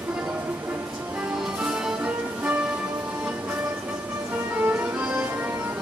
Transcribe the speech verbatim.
(no speech)